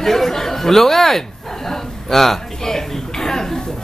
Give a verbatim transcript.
Belum kan? Ha.